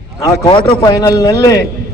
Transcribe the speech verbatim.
ಆ quarter final ನಲ್ಲಿ